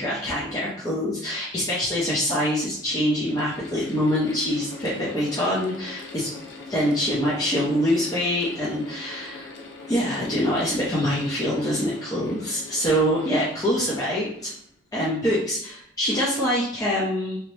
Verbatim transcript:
I can't get her clothes, especially as her size is changing rapidly at the moment. She's put a bit of weight on, then she might she'll lose weight, and yeah, I do know, it's a bit of a minefield, isn't it, clothes? So yeah, clothes are out. Um, books. She does like um,